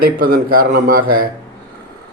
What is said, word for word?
கிடைப்பதன் காரணமாக